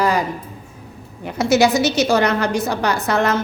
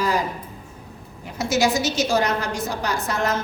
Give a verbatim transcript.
Ya kan tidak sedikit orang habis apa salam